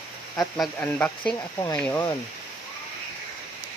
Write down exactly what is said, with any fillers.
at mag-unboxing ako ngayon.